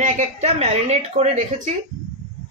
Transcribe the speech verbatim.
এক একটা ম্যারিনেট করে রেখেছি।